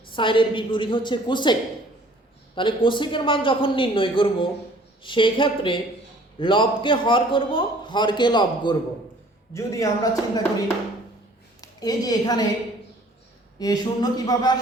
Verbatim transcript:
সাইনের বিপরীত হচ্ছে কোসেক। তাহলে কোসেকের মান যখন নির্ণয় করব সেই ক্ষেত্রে লবকে হর করব, হরকে লব করব। যদি আমরা চিন্তা করি এই যে এখানে এ শূন্য কিভাবে